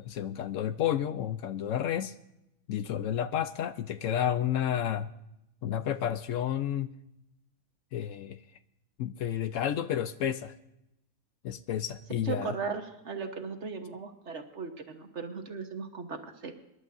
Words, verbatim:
hacer un caldo de pollo o un caldo de res, disuelves la pasta y te queda una, una preparación eh, eh, de caldo, pero espesa, espesa. Se ha Y hecho ya, acordar a lo que nosotros llamamos carapulcra, ¿no? Pero nosotros lo hacemos con papa seca.